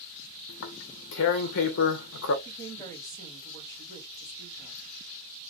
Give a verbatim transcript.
Tearing paper across. It became very soon to what she wished to speak of.